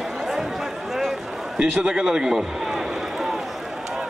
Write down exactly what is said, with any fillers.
Nechta akalaring bor?